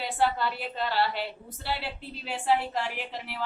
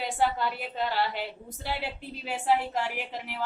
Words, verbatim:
वैसा कार्य कर रहा है, दूसरा व्यक्ति भी वैसा ही कार्य करने वाला